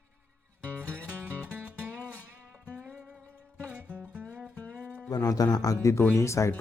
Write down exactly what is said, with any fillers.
बनवताना अगदी दोन्ही साईड